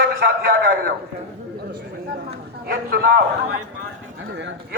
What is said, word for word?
साथ क्या कार्यक्रम ये चुनाव